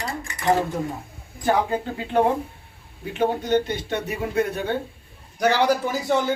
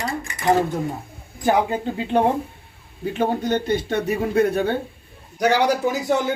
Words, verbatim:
খাওয়ার জন্য হালকা একটু বিট লবণ বিট লবণ দিলে টেস্টটা দ্বিগুণ বেড়ে যাবে। দেখ আমাদের টনিক চা